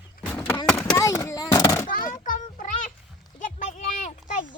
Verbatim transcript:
Tay là con con pre. Giật bạch là tay